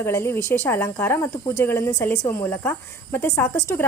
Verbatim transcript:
ಗಳಲ್ಲಿ ವಿಶೇಷ ಅಲಂಕಾರ ಮತ್ತು ಪೂಜೆಗಳನ್ನು ಸಲ್ಲಿಸುವ ಮೂಲಕ ಮತ್ತೆ ಸಾಕಷ್ಟು